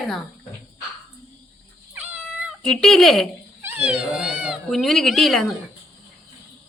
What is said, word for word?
കിട്ടിയില്ലേ? കുഞ്ഞുവിന് കിട്ടിയില്ലാന്ന്.